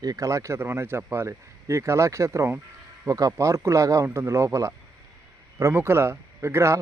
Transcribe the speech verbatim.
ఈ కళాక్షేత్రం అనేది చెప్పాలి. ఈ కళాక్షేత్రం ఒక పార్కు లాగా ఉంటుంది. లోపల ప్రముఖుల విగ్రహాలు